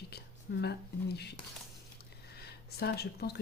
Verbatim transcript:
Magnifique. Ça, je pense que